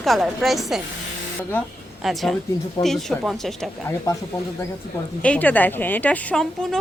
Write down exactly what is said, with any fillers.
colour price same আচ্ছা তিনশো পঞ্চাশ টাকা আগে পাঁচশো পঞ্চাশ দেখাচ্ছি পরে এইটা দেখেন এটা সম্পূর্ণ